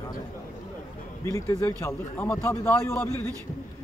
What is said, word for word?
Birlikte zevk aldık ama tabii daha iyi olabilirdik.